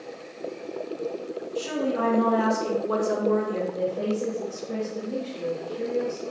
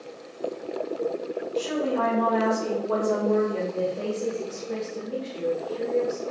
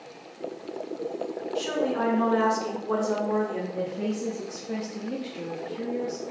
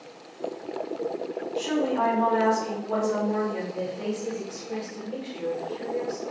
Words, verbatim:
Surely I am not asking what is unworthy of their faces expressed a mixture of curiosity